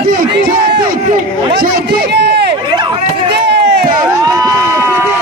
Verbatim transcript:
Check, check, check, check, check.